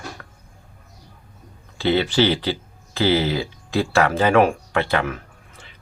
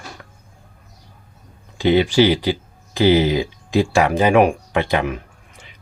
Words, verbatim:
ที่ เอฟ ซี ติดที่ติดตามยายนงประจ